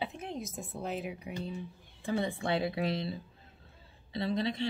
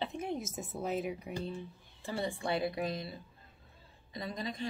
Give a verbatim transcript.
I think I used this lighter green, some of this lighter green, and I'm gonna kind